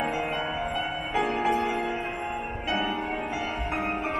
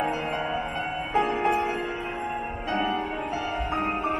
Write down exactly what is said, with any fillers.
(no speech)